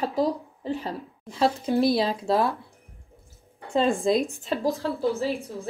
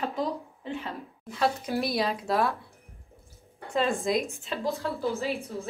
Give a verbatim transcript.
نحطوا اللحم. نحط كميه هكذا تاع الزيت، تحبوا تخلطوا زيت وزيت